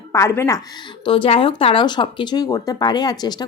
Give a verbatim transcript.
পারবে না। তো যাই হোক, তারাও সব কিছুই করতে পারে আর চেষ্টা